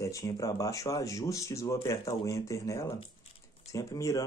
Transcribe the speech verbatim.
setinha para baixo, ajustes, vou apertar o Enter nela, sempre mirando